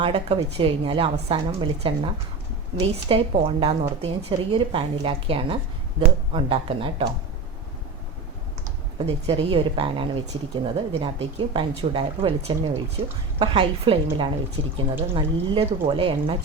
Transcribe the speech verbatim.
ആടൊക്കെ വെച്ച് കഴിഞ്ഞാൽ അവസാനം വെളിച്ചെണ്ണ വേസ്റ്റായി പോകണ്ടെന്ന് ഓർത്ത് ഞാൻ ചെറിയൊരു പാനിലാക്കിയാണ് ഇത് ഉണ്ടാക്കുന്നത് കേട്ടോ. അത് ചെറിയൊരു പാനാണ് വെച്ചിരിക്കുന്നത്. ഇതിനകത്തേക്ക് പാൻ ചൂടായപ്പോൾ വെളിച്ചെണ്ണ ഒഴിച്ചു. ഇപ്പോൾ ഹൈ ഫ്ലെയിമിലാണ് വെച്ചിരിക്കുന്നത്. നല്ലതുപോലെ എണ്ണ